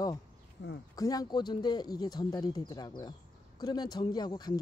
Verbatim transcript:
그냥 꽂은데 이게 전달이 되더라고요. 그러면 전기하고 관계